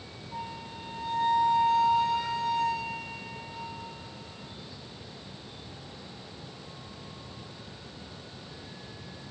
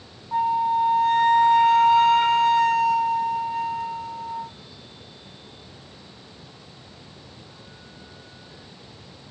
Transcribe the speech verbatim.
(no speech)